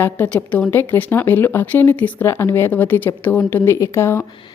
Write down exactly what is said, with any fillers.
Doctor చెప్తూ ఉంటే కృష్ణ వెళ్ళు అక్షయ్ని తీసుకురా అని వేదవతి చెప్తూ ఉంటుంది. ఇక